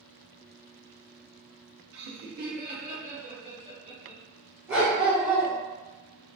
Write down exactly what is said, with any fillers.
(no speech)